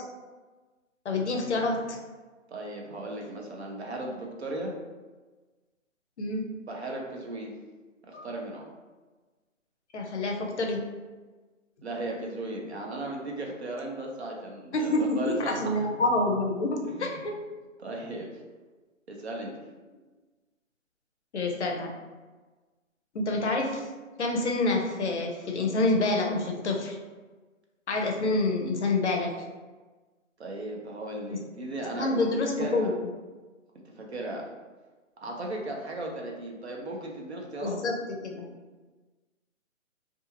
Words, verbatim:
طب اديني اختيارات. طيب هقول لك مثلا بحيرة فيكتوريا، مم. بحيرة قزوين، اختاري منهم. خليها فيكتوريا. لا هي قزوين، يعني انا مديك اختيارين بس عشان تختاري عشان صح. احاول برضه. طيب اسأل انت. استنى، انت بتعرف كم سنة في في الانسان البالغ مش الطفل؟ عدد اسنان الانسان البالغ. طيب هقول لك دي, دي انا اسنان كنت بيدرسها فاكرها. كله. كنت فاكرها. اعتقد كانت حاجة و30. طيب ممكن تديني اختيارات. بالظبط كده.